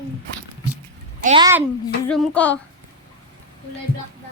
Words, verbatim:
Ayan, zoom ko. Kulay black.